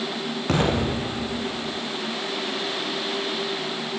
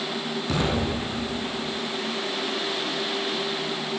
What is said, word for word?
(no speech)